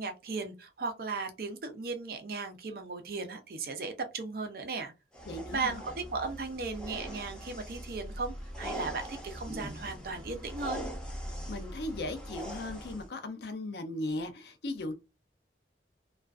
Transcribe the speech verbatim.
nhạc thiền hoặc là tiếng tự nhiên nhẹ nhàng khi mà ngồi thiền á, thì sẽ dễ tập trung hơn nữa nè. Vậy nữa hả? Bạn có thích có âm thanh nền nhẹ nhàng khi mà thi thiền không? Hay là bạn thích cái không gian hoàn toàn yên tĩnh hơn? Mình thấy dễ chịu hơn khi mà có âm thanh nền nhẹ, ví dụ